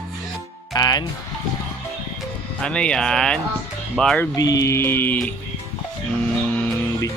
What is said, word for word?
An? Ano yan? Barbie. Mm,